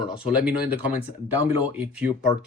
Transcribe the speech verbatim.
So let me know in the comments down below if you participated.